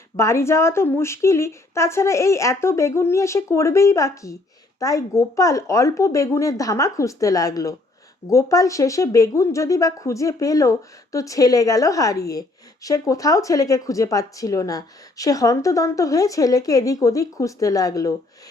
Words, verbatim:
বাড়ি যাওয়া তো মুশকিলই, তাছাড়া এই এত বেগুন নিয়ে সে করবেই বা কি। তাই গোপাল অল্প বেগুনের ধামা খুঁজতে লাগলো। গোপাল শেষে বেগুন যদি বা খুঁজে পেল তো ছেলে গেল হারিয়ে। সে কোথাও ছেলেকে খুঁজে পাচ্ছিল না। সে হন্তদন্ত হয়ে ছেলেকে এদিক ওদিক খুঁজতে লাগলো।